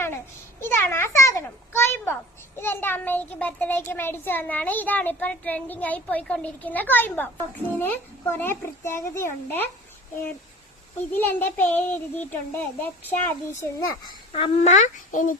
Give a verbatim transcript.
ഇതാണ് ആ സാധനം, കോയിൻ ബോക്സ്. ഇതെന്റെ അമ്മ എനിക്ക് ബർത്ത്ഡേക്ക് മേടിച്ചു തന്നാണ്. ഇതാണ് ഇപ്പൊ ട്രെൻഡിങ് ആയി പോയിക്കൊണ്ടിരിക്കുന്ന കോയിൻ ബോക്സ്. ബോക്സിന് കുറെ പ്രത്യേകതയുണ്ട്. ഇതിലെന്റെ പേര് എഴുതിയിട്ടുണ്ട്, ദക്ഷ അതീഷ് എന്ന്. അമ്മ എനിക്ക്